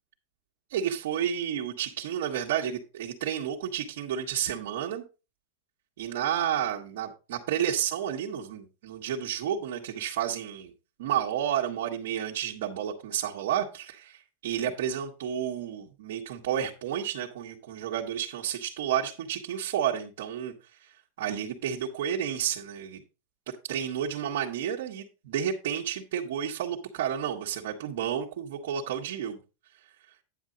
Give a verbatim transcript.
Ele foi. O Tiquinho, na verdade, ele, ele treinou com o Tiquinho durante a semana. E na, na, na preleção ali, no, no dia do jogo, né, que eles fazem uma hora, uma hora e meia antes da bola começar a rolar, ele apresentou meio que um PowerPoint, né, com, com os jogadores que iam ser titulares com o Tiquinho fora. Então, ali ele perdeu coerência, né? Ele treinou de uma maneira e, de repente, pegou e falou pro cara, não, você vai pro banco, vou colocar o Diego.